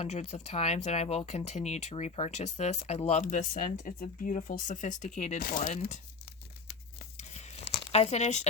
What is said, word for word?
hundreds of times, and I will continue to repurchase this. I love this scent. It's a beautiful, sophisticated blend. I finished